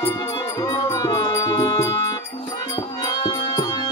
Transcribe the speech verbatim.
(no speech)